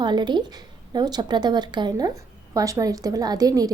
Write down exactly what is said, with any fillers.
already ನಾವು ಚಪ್ರದ work ಅನ್ನು wash ಮಾಡಿರ್ತೀವಲ್ಲ ಅದೇ ನೀರು